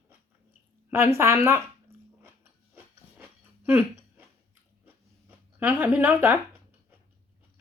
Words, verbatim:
บ่ายสามเนาะอืมน้องค่ะพี่น้องจ๋า